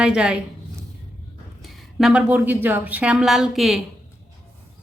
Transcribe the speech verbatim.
যায়। Number বর্গীর job শ্যামলালকে